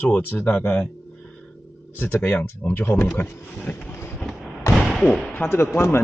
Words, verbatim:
坐姿大概是这个样子，我们就后面看。哦，它这个关门